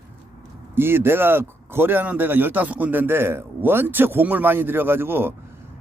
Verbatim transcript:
이 내가 거래하는 데가 열다섯 군데인데 원체 공을 많이 들여가지고